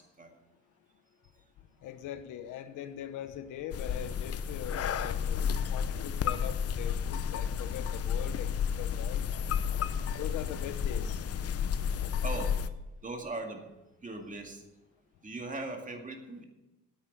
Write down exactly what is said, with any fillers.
start. Exactly. And then there was a day where I just uh, I just wanted to turn off the books and forget the world existed, right? Those are the best days. Oh, those are the pure bliss. Do you have a favorite read?